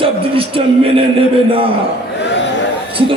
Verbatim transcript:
জিনিসটা মেনে নেবে না।